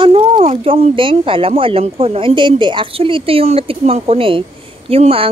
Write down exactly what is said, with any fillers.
Ano, Yongdeng, kala mo alam ko, no? Hindi, hindi. Actually, ito yung natikman ko na eh. Yung maang